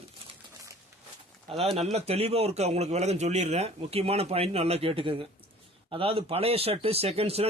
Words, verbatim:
அதாவது நல்ல தெளிவாக இருக்க உங்களுக்கு விளக்கம் சொல்லிடுறேன். முக்கியமான பாயிண்ட் நல்லா கேட்டுக்கோங்க. அதாவது பழைய ஷர்ட்டு செகண்ட்ஸ்னா